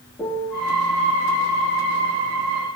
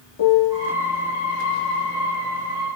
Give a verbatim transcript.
(no speech)